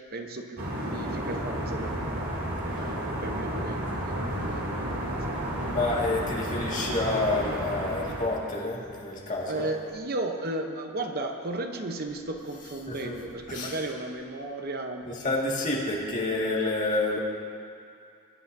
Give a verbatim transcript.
penso più efficace. Ma eh, ti riferisci a, a Harry Potter nel caso? Eh, io, eh, guarda, correggimi se mi sto confondendo, perché magari ho una memoria... Mi sa di sì, perché le,